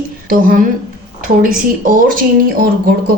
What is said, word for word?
तो हम थोड़ी सी और चीनी और गुड़ को